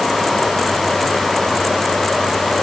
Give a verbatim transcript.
(no speech)